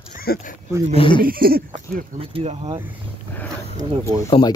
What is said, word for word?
What do you mean? Look, I might be that hot. Oh boy. Oh my God.